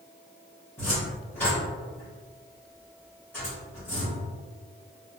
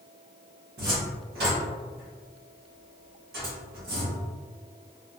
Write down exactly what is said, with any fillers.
(no speech)